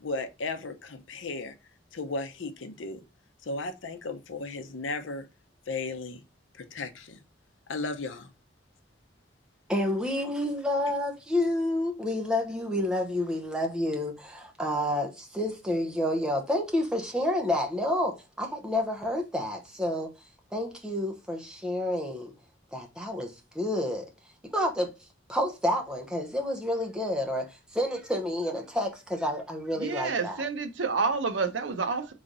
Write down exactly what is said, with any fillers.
will ever compare to what he can do. So I thank him for his never failing protection. I love y'all. And we love you. We love you. We love you. We love you. Uh, Sister Yo-Yo, thank you for sharing that. No, I had never heard that. So thank you for sharing that. That was good. You're going to have to post that one because it was really good, or send it to me in a text because I, I really yeah, like that. Yeah, send it to all of us. That was awesome.